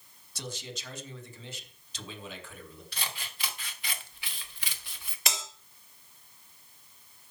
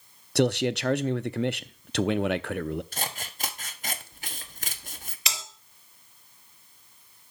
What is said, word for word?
till she had charged me with a commission to win what I could at roulette.